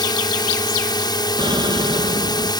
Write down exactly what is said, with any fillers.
(no speech)